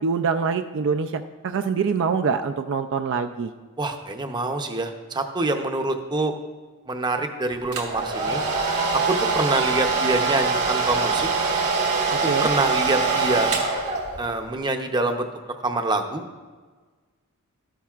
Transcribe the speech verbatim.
diundang lagi ke Indonesia, Kakak sendiri mau nggak untuk nonton lagi? Wah, kayaknya mau sih ya. Satu yang menurutku menarik dari Bruno Mars ini, aku tuh pernah lihat dia nyanyi tanpa musik, aku Oke. pernah lihat dia, eee, menyanyi dalam bentuk rekaman lagu